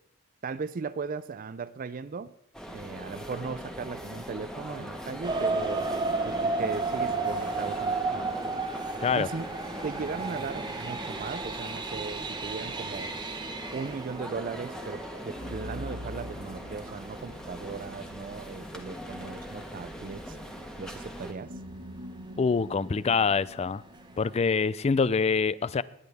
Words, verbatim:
Tal vez sí la puedas andar trayendo, eh, a lo mejor no sacarla con un teléfono en la calle, pero que sigue supermercados en la calle. Y Claro. si te llegaron a dar mucho más, o sea, no sé, si te dieran como un millón de dólares, pero de plano dejar la tecnología, o sea, no computadoras, no eh, teléfonos, no tablets, ¿los aceptarías? Uh, complicada esa. Porque siento que, o sea,